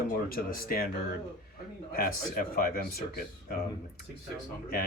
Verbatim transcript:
similar to the standard Pass F five M circuit. Um, and